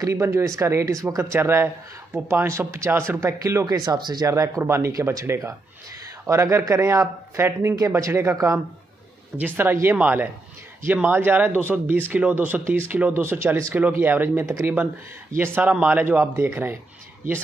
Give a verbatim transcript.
तकरीबन जो इसका रेट इस वक्त चल रहा है वो पाँच सौ पचास रुपये किलो के हिसाब से चल रहा है कुर्बानी के बछड़े का। और अगर करें आप फैटनिंग के बछड़े का काम, जिस तरह ये माल है, ये माल जा रहा है दो सौ बीस किलो, दो सौ तीस किलो, दो सौ चालीस किलो की एवरेज में तकरीबन ये सारा माल है जो आप देख रहे हैं। ये